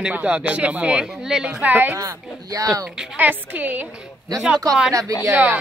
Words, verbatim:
Chiffy, Lily Vibes, Yo. S K, just look up for that video.